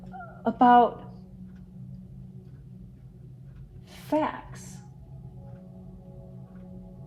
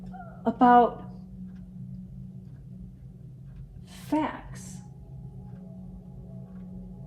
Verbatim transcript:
about facts.